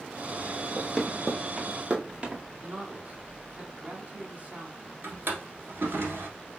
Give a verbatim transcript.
Notice that gravitating sound